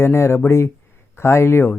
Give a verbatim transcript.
એને રબડી ખાઈ લ્યો.